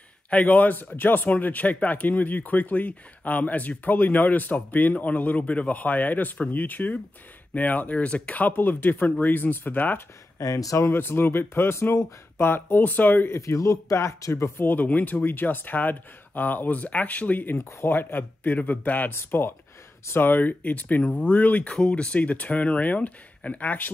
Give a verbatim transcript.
Hey guys, I just wanted to check back in with you quickly. Um, as you've probably noticed, I've been on a little bit of a hiatus from YouTube. Now, there is a couple of different reasons for that, and some of it's a little bit personal, but also if you look back to before the winter we just had, uh, I was actually in quite a bit of a bad spot. So it's been really cool to see the turnaround and actually